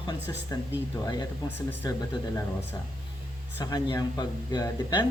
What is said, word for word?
consistent dito ay ito pong si Mister Bato de la Rosa sa kanyang pagdepende